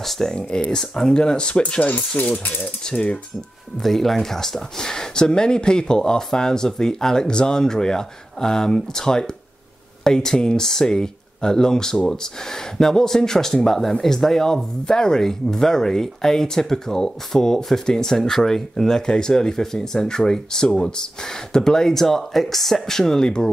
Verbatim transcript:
First thing is I'm going to switch over sword here to the Lancaster. So many people are fans of the Alexandria um, type eighteen C uh, longswords. Now what's interesting about them is they are very, very atypical for fifteenth century, in their case early fifteenth century swords. The blades are exceptionally broad.